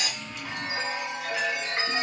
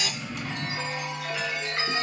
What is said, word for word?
(no speech)